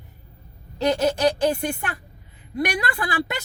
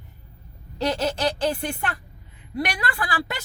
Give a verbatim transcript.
Et, et, et, et c'est ça. Maintenant, ça n'empêche